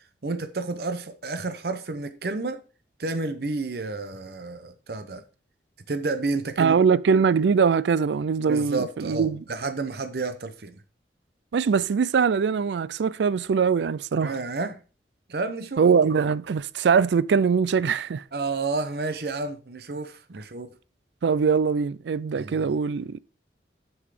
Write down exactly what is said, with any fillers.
وانت بتاخد أرف... اخر حرف من الكلمة تعمل بيه آه، بتاع ده، تبدأ بيه انت كلمة. اقول لك كلمة جديدة وهكذا بقى ونفضل في بالظبط اه، اللوب. لحد ما حد يعطل فينا. ماشي، بس دي سهلة دي، انا هكسبك فيها بسهولة قوي يعني بصراحة. اه طب نشوف. هو ده انت مش عارف انت بتتكلم مين شكل. اه ماشي يا عم، نشوف نشوف. طب يلا بينا ابدأ كده، مم. قول.